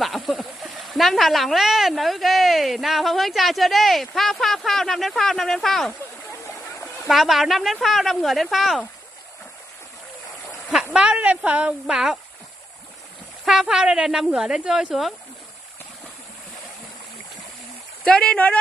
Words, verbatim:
bảo. Năm thả lỏng lên, ok. Nào Hồng Hương trà chưa đi. Phao phao phao, nằm lên phao, nằm lên phao. Bảo bảo nằm lên phao, nằm ngửa lên phao. Bao lên phao, bảo. Phao phao đây này, nằm ngửa lên trôi xuống. Trôi đi, nối đuôi.